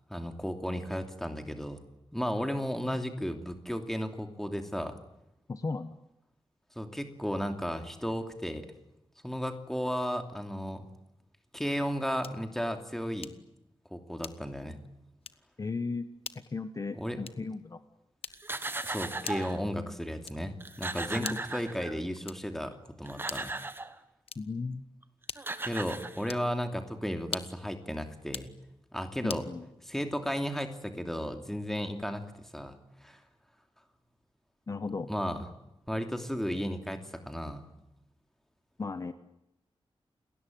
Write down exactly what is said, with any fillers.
あの高校に通ってたんだけど、まあ俺も同じく仏教系の高校でさ、あ、そうなんだ。そう結構なんか人多くて、その学校はあの、軽音がめちゃ強い高校だったんだよね。えー、え、軽音って、俺、何軽音部な。そう、軽音音楽するやつね。なんか全国大会で優勝してたこともあったの。うん。けど、俺はなんか特に部活入ってなくて、あ、けど、うんうん。生徒会に入ってたけど、全然行かなくてさ、なるほど。まあ、割とすぐ家に帰ってたかな。まあね、